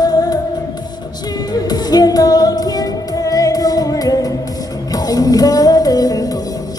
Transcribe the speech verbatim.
只愿老天爱路人坎坷的